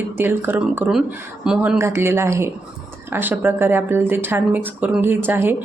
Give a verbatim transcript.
तेल गरम करून मोहन घातलेलं आहे. अशा प्रकारे आपल्याला ते छान मिक्स करून घ्यायचं आहे.